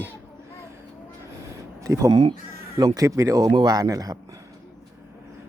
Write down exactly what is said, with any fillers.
ที่ผมลงคลิปวิดีโอเมื่อวานนี่แหละครับ